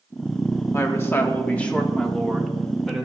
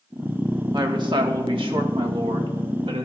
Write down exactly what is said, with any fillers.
My recital will be short, my lord, but